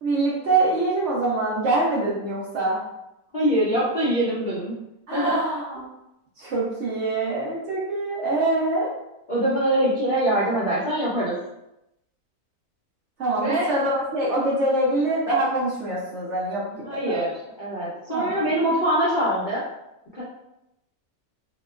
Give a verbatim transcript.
Birlikte yiyelim o zaman. Gelmedin yoksa? Hayır, yap da yiyelim dedim. Çok iyi. Çok iyi. Ee? Ödemekine yardım edersen yaparız. Tamam. Bu Ve sırada şey, o geceyle ilgili daha konuşmuyorsunuz. Hani yok gibi. hayır, evet. Sonra Tamam. beni mutfağına çağırdı.